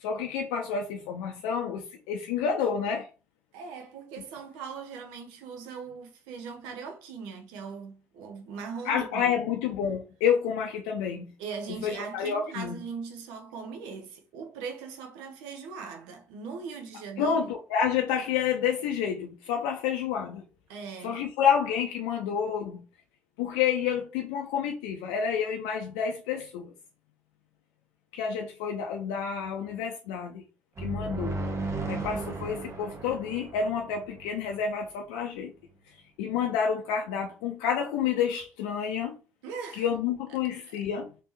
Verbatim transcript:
Só que quem passou essa informação, se ele se enganou, né? É, porque São Paulo geralmente usa o feijão carioquinha, que é o, o Ah, ah, marronzinho. é muito bom. Eu como aqui também. E a O gente, feijão aqui em casa, a carioquinho. gente só come esse. O preto é só para feijoada. No Rio de Janeiro, Pronto, a gente aqui é desse jeito, só para feijoada. Só é, que foi alguém que mandou, porque ia tipo uma comitiva, era eu e mais dez pessoas, que a gente foi da, da universidade, que mandou. Aí passou, foi esse povo todinho, era um hotel pequeno, reservado só pra gente. E mandaram um cardápio com cada comida estranha, que eu nunca conhecia.